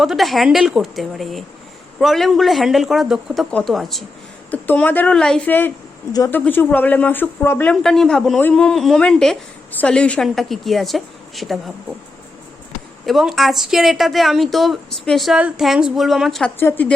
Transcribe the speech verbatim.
কতটা হ্যান্ডেল করতে পারে, প্রবলেমগুলো হ্যান্ডেল করার দক্ষতা কত আছে। তো তোমাদেরও লাইফে যত কিছু প্রবলেম আসুক, প্রবলেমটা নিয়ে ভাবো না, ওই মোমেন্টে সলিউশনটা কী কী আছে সেটা ভাববো। এবং আজকের এটাতে আমি তো স্পেশাল থ্যাঙ্কস বলবো আমার ছাত্রছাত্রীদের।